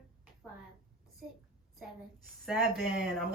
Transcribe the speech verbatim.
five, six, seven. Seven. I'm